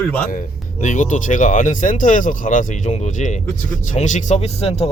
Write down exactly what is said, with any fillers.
만? 네. 근데 이것도 제가 아는 센터에서 갈아서 이 정도지. 그치 그치. 정식 서비스 센터